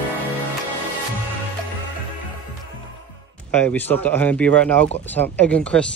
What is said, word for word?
Hey, we stopped at Home B right now. Got some egg and crisps